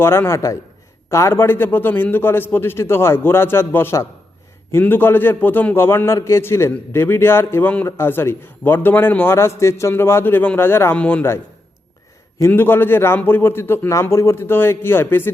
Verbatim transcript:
পরানহাটায়। কার বাড়িতে প্রথম হিন্দু কলেজ প্রতিষ্ঠিত হয়? গোরাচাঁদ বসাক। হিন্দু কলেজের প্রথম গভর্নর কে ছিলেন? ডেভিড হেয়ার এবং সরি বর্ধমানের মহারাজ তেজচন্দ্র বাহাদুর এবং রাজা রামমোহন রায়। হিন্দু কলেজের নাম পরিবর্তিত নাম পরিবর্তিত হয়ে কী হয়? প্রেসিডেন্ট